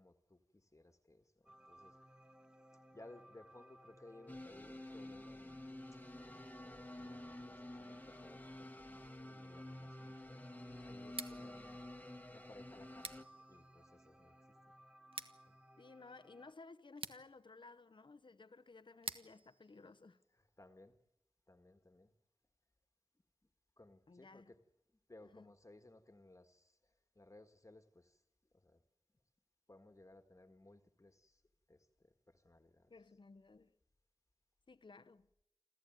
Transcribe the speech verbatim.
como tú quisieras que es, ¿no? Entonces, ya de, de fondo creo que hay un, una pareja la canta y pues esas no existen. Sí, ¿no? Y no sabes quién está del otro lado, ¿no? O sea, yo creo que ya también eso ya está peligroso. También, también, también. Con, sí, ya. Porque, digo, como se dice, ¿no? Que en las, las redes sociales, pues, o sea, podemos llegar a tener múltiples este, personalidades. Personalidades. Sí, claro.